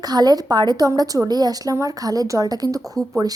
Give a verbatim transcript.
খালের পাড়ে তো আমরা চলেই আসলাম আর খালের জলটা কিন্তু খুব পরিষ্কার।